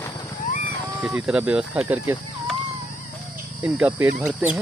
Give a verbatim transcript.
किसी तरह व्यवस्था करके इनका पेट भरते हैं।